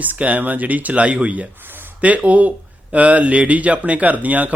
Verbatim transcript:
scam ਜਿਹੜੀ ਚਲਾਈ ਹੋਈ ਹੈ ਤੇ ਉਹ ਲੇਡੀਜ਼ ਆਪਣੇ ਘਰ ਦੀਆਂ